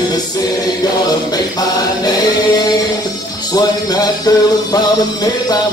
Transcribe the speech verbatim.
The city gonna make my name. Swing that girl and promenade.